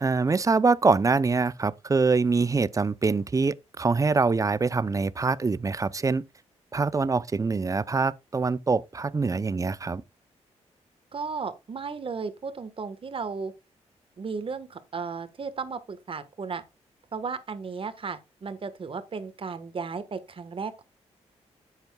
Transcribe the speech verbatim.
อ่าไม่ทราบว่าก่อนหน้าเนี้ยครับเคยมีเหตุจำเป็นที่เขาให้เราย้ายไปทำในภาคอื่นไหมครับเช่นภาคตะวันออกเฉียงเหนือภาคตะวันตกภาคเหนืออย่างเงี้ยครับก็ไม่เลยพูดตรงๆที่เรามีเรื่องขเอ่อที่จะต้องมาปรึกษาคุณอะเพราะว่าอันเนี้ยค่ะมันจะถือว่าเป็นการย้ายไปครั้งแรก